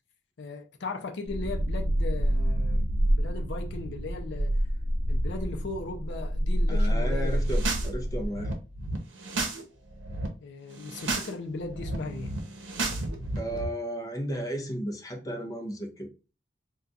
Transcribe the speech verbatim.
آه، تعرف اكيد اللي هي بلاد آه، بلاد الفايكنج، اللي هي ال- البلاد اللي فوق اوروبا دي، اللي آه شمال. عرفتهم عرفتهم آه. آه، بس مش فاكر البلاد دي اسمها ايه. آه عندها اسم بس حتى انا ما متذكر.